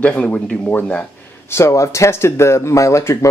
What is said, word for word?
definitely wouldn't do more than that. So I've tested the my electric motor